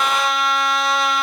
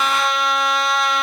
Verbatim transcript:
(no speech)